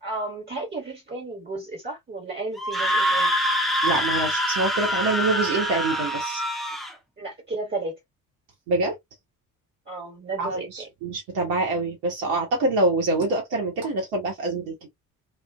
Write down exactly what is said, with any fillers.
آه متهيألي ما فيش تاني جزء صح والّا قالوا في جزء تاني؟ لأ ما أعرفش، بس هو كده اتعمل منه جزئين تقريبًا بس. لأ كده تلاتة. بجد؟ آه ده آه الجزء مش التاني. مش متابعاه أوي، بس أعتقد لو زوّدوا أكتر من كده هندخل بقى في أزمة الكبد.